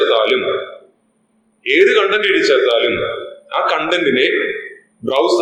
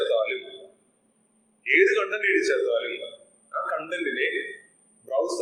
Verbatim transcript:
ഏത് കണ്ടന്റ് ഇടിച്ചാലും ആ കണ്ടന്റിനെ ബ്രൗസ്